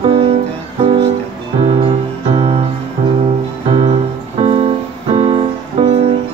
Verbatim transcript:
(no speech)